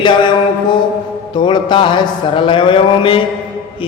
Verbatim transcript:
अवयवों को तोड़ता है सरल अवयवों में।